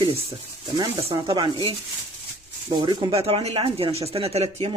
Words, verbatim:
لسه. تمام. بس انا طبعا ايه بوريكم بقى طبعا اللي عندي، انا مش هستنى تلات ايام